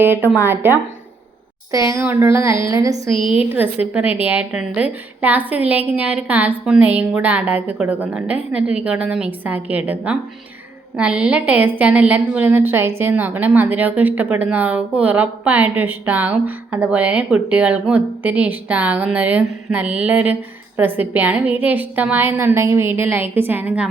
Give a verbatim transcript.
ആയിട്ട് മാറ്റാം. തേങ്ങ കൊണ്ടുള്ള നല്ലൊരു സ്വീറ്റ് റെസിപ്പി റെഡി ആയിട്ടുണ്ട്. ലാസ്റ്റ് ഇതിലേക്ക് ഞാൻ ഒരു കാൽ സ്പൂൺ നെയ്യും കൂടെ ആഡാക്കി കൊടുക്കുന്നുണ്ട്. എന്നിട്ട് എനിക്കോടെ ഒന്ന് മിക്സാക്കി എടുക്കാം. നല്ല ടേസ്റ്റാണ്. എല്ലാവരും ഇതുപോലെ ഒന്ന് ട്രൈ ചെയ്ത് നോക്കണേ. മധുരമൊക്കെ ഇഷ്ടപ്പെടുന്നവർക്ക് ഉറപ്പായിട്ടും ഇഷ്ടമാകും. അതുപോലെ തന്നെ കുട്ടികൾക്കും ഒത്തിരി ഇഷ്ടമാകുന്നൊരു നല്ലൊരു റെസിപ്പിയാണ്. വീഡിയോ ഇഷ്ടമായെന്നുണ്ടെങ്കിൽ വീഡിയോ ലൈക്ക് ചെയ്യാനും